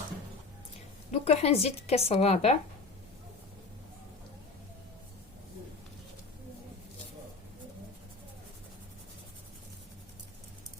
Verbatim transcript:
دوكا حنزيد الكاس الرابع.